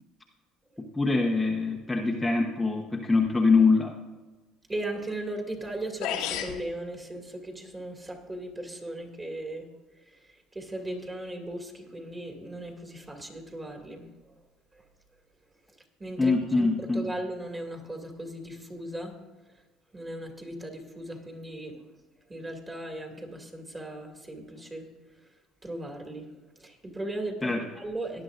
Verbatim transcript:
oppure perdi tempo perché non trovi nulla. E anche nel nord Italia c'è questo problema, nel senso che ci sono un sacco di persone che, che si addentrano nei boschi, quindi non è così facile trovarli. Mentre Mm, invece in mm, mm. Portogallo non è una cosa così diffusa, non è un'attività diffusa, quindi in realtà è anche abbastanza semplice trovarli. Il problema del Eh, Portogallo è